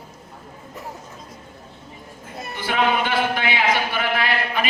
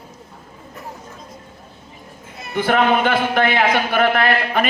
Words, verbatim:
दुसरा मुलगा सुद्धा हे आसन करत आहेत.